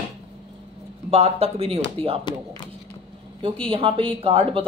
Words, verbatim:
बात तक भी नहीं होती आप लोगों की, क्योंकि यहाँ पे ये कार्ड बता